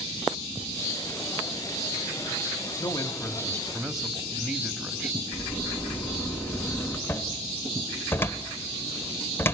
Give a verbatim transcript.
No inference is permissible in either direction.